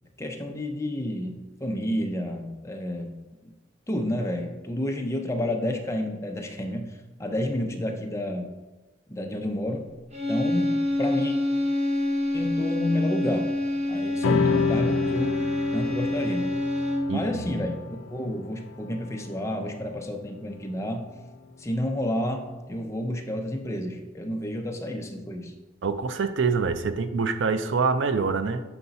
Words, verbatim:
Questão de, de família, é, tudo, né, velho? Tudo hoje em dia eu trabalho a dez quilômetros, é, dez quilômetros, a dez minutos daqui da, da, de onde eu moro. Então, pra mim, eu tô no melhor lugar. Aí só não tá que eu tanto gostaria. Mas assim, velho, eu vou, vou, vou me aperfeiçoar, vou esperar passar o tempo vendo que dá. Se não rolar, eu vou buscar outras empresas. Eu não vejo outra saída se não for isso. Oh, com certeza, velho. Você tem que buscar aí sua melhora, né?